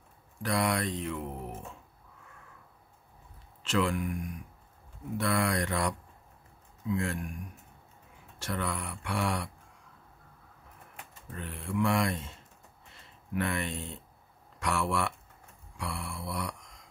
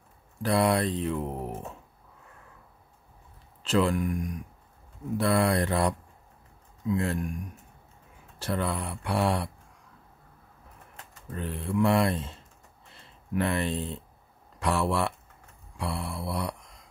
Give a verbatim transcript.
ได้อยู่จนได้รับเงินชราภาพหรือไม่ในภาวะภาวะ